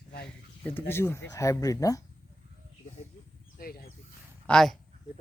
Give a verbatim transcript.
এটা তো কিছু হাইব্রিড না আয়